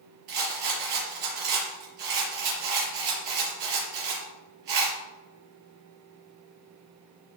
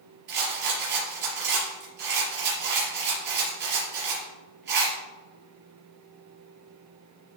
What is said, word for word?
(no speech)